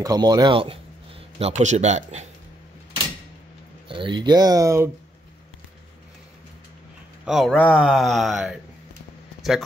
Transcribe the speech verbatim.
Come on out. Now push it back. There you go. All right.